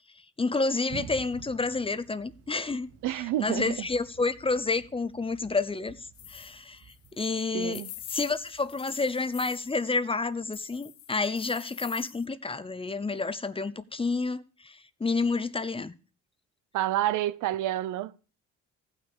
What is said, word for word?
Inclusive, tem muito brasileiro também. Nas vezes que eu fui, cruzei com, com muitos brasileiros. E Sim. se você for para umas regiões mais reservadas, assim, aí já fica mais complicado. Aí é melhor saber um pouquinho, mínimo de italiano. Parlare italiano.